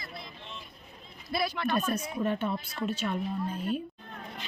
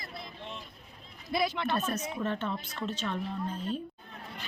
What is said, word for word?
Dresses కూడా tops కూడా చాలా బాగున్నాయి.